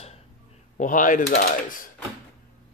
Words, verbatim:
will hide his eyes.